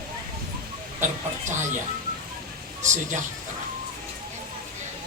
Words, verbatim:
terpercaya, sejahtera.